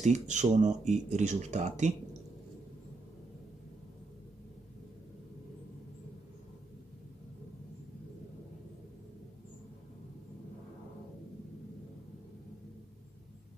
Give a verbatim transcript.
Questi sono i risultati.